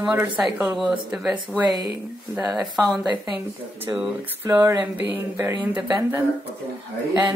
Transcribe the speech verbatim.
Motorcycle was the best way that I found, I think, to explore and being very independent. And